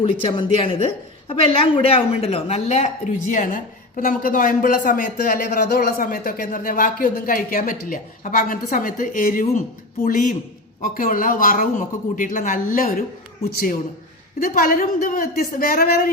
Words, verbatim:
പുളിച്ചമ്മന്തിയാണിത്. അപ്പോൾ എല്ലാം കൂടെ ആകുമ്പോണ്ടല്ലോ നല്ല രുചിയാണ്. ഇപ്പം നമുക്ക് നോയമ്പുള്ള സമയത്ത് അല്ലെ വ്രതമുള്ള സമയത്തൊക്കെ എന്ന് പറഞ്ഞാൽ ബാക്കിയൊന്നും കഴിക്കാൻ പറ്റില്ല. അപ്പം അങ്ങനത്തെ സമയത്ത് എരിവും പുളിയും ഒക്കെ ഉള്ള വറവും ഒക്കെ കൂട്ടിയിട്ടുള്ള നല്ല ഒരു ഉച്ചയൂണ്. ഇത് പലരും ഇത് വ്യത്യസ്ത വേറെ വേറെ